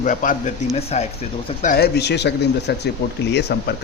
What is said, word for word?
व्यापार वृद्धि में सहायक सिद्ध हो सकता है। विशेष अग्रिम रिसर्च रिपोर्ट के लिए संपर्क